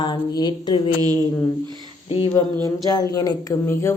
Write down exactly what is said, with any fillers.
நான் ஏற்றுவேன். தீபம் என்றால் எனக்கு மிகவும்